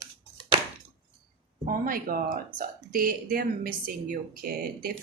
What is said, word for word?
Oh my god, so they they're missing you, kid. They